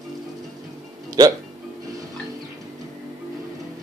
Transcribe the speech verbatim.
Yep.